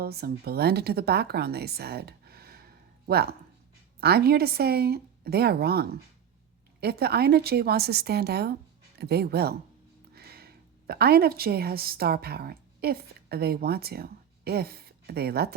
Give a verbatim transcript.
and blend into the background, they said. Well, I'm here to say they are wrong. If the I N F J wants to stand out, they will. The I N F J has star power if they want to, if they let them.